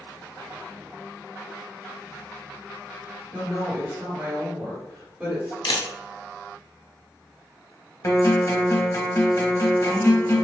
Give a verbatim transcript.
No, no, it's not my own work, but it's...